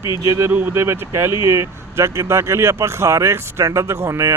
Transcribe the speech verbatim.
ਪੀਜੇ ਦੇ ਰੂਪ ਦੇ ਵਿੱਚ ਕਹਿ ਲਈਏ ਜਾਂ ਕਿੱਦਾਂ ਕਹਿ ਲਈਏ, ਆਪਾਂ ਖਾਰੇ ਸਟੈਂਡਰਡ ਦਿਖਾਉਂਦੇ ਹਾਂ